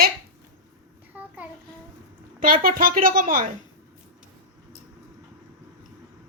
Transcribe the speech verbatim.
তারপর ঠ কিরকম হয়?